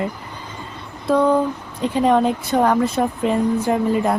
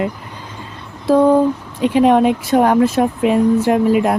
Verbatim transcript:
তো এখানে অনেক সব আমরা সব ফ্রেন্ডসরা মিলে ডান্স